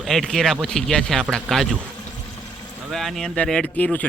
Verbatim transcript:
Add કર્યા પછી ગયા છે આપણા કાજુ. હવે આની અંદર એડ કર્યું છે